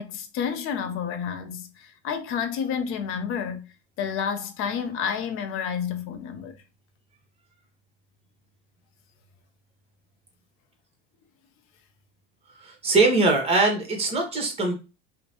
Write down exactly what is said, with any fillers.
extension of our hands. I can't even remember the last time I memorized a phone number. Same here, and it's not just com-